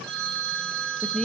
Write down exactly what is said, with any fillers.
With